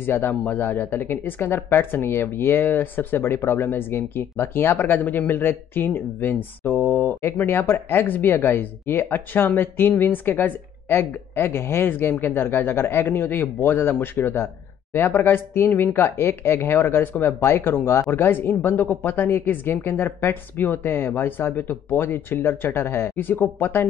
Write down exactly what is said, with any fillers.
ज़्यादा मज़ा आ जाता है, लेकिन इसके अंदर पेट्स नहीं है, ये सबसे बड़ी प्रॉब्लम है इस गेम की। बाकी यहाँ पर गाइस मुझे मिल रहे तीन विंस, तो एक मिनट यहाँ पर एग्स भी है गाइस, ये अच्छा हमें तीन विंस के गाइस एग एग है इस गेम के अंदर गाइस। अगर एग नहीं होते ये बहुत ज़्यादा मुश्किल होता है। तो यहाँ पर गाइस तीन विन का एक एग है और अगर इसको मैं बाय करूंगा, और गाइस इन बंदों को पता नहीं है कि इस गेम के अंदर पेट्स भी होते हैं। भाई साहब ये तो बहुत ही चिल्लर चटर है, किसी को पता नहीं